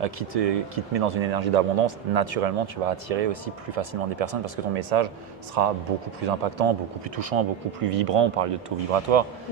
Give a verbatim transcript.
euh, qui, te, qui te met dans une énergie d'abondance, naturellement, tu vas attirer aussi plus facilement des personnes parce que ton message sera beaucoup plus impactant, beaucoup plus touchant, beaucoup plus vibrant. On parle de taux vibratoire.